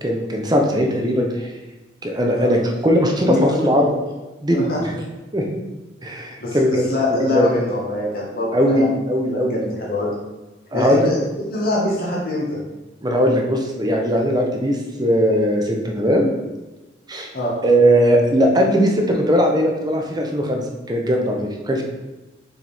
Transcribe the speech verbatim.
كان كان تسعة وتسعين تقريبًا ك أنا أنا كل ما أشوف صوت أسمع صوته عربي جدًا. بس كانت بس لأ لعبة جامدة والله يعني كانت برضه فيها أوي، أوي، حاجات أوي. حلوة أوي. يعني أنت هاقول لك أنت بتلعب بيس لحد إمتى؟ ما أنا هاقول لك بُص، يعني بعدين لعبت بيس ستة تمام؟ آه. آآ لأ قبل بيس ستة كنت بالعب إيه بقى، كنت بالعب فيفا ألفين وخمسة كانت جامدة على فكرة، وكان ف